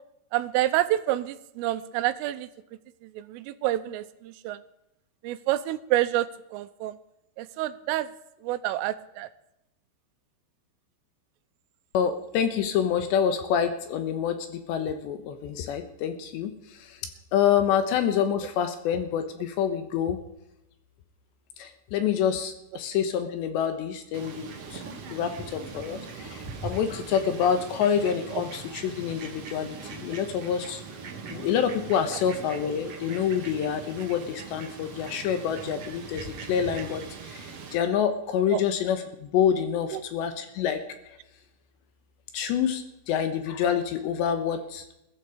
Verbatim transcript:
Um, diverting from these norms can actually lead to criticism, ridicule, or even exclusion, reinforcing pressure to conform. Yeah, so that's what I'll add to that. Oh, thank you so much. That was quite on a much deeper level of insight. Thank you. Um, our time is almost fast spent, but before we go, let me just say something about this, then we wrap it up for us. I'm going to talk about courage when it comes to choosing individuality. A lot of us, a lot of people are self-aware. They know who they are. They know what they stand for. They are sure about their belief. There's a clear line, but they are not courageous enough, bold enough to actually like choose their individuality over what